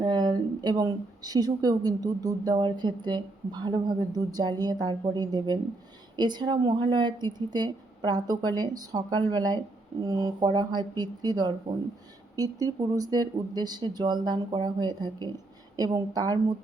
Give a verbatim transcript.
এবং শিশুকেও কিন্তু দুধ দেওয়ার ক্ষেত্রে ভালোভাবে দুধ জ্বালিয়ে তারপরেই দেবেন। এছাড়াও মহালয়ার তিথিতে প্রাতকালে সকালবেলায় করা হয় পিতৃদর্পণ। পিতৃপুরুষদের উদ্দেশ্যে জল দান করা হয়ে থাকে এবং তার মধ্যে